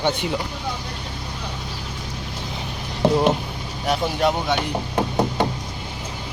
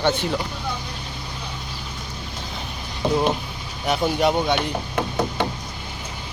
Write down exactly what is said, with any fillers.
ছিল তো এখন যাব গাড়ি